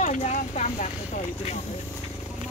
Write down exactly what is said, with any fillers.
ยางตามดักไปต่อยพี่น้องเลย